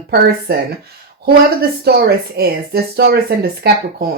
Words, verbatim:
person, whoever the Taurus is, this Taurus and this Capricorn,